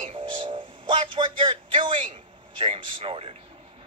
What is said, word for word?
Watch what you're doing, James snorted.